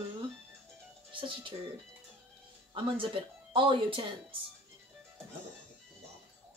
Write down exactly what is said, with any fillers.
Such a turd. I'm unzipping all your tins.